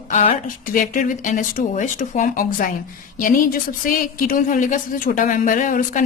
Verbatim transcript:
are reacted with N H two O H two form ऑक्साइन, यानी जो सबसे ketone family का सबसे छोटा मेंबर है और उसका